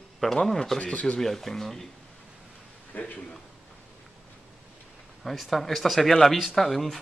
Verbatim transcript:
Perdóname, pero sí, esto sí es V I P, ¿no? Sí. Qué chulo. Ahí está. Esta sería la vista de un